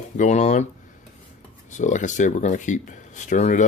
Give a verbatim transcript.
going on. So like I said, we're going to keep stirring it up.